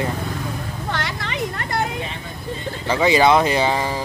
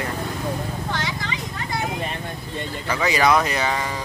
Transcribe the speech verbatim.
Đâu có gì đâu thì